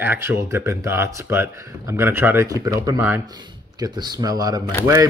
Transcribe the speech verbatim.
actual Dippin' Dots, but I'm gonna try to keep an open mind, get the smell out of my way.